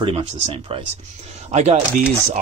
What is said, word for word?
pretty much the same price. I got these